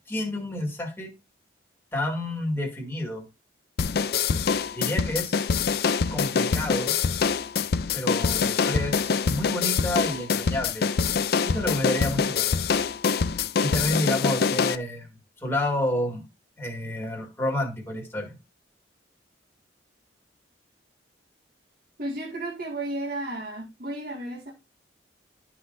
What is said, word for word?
tiene un mensaje tan definido. Diría que es complicado, pero es muy bonita y entrañable. Esto lo recomendaría mucho. Y también, digamos, tiene su lado eh, romántico en la historia. Pues yo creo que voy a ir a, voy a, ir a ver esa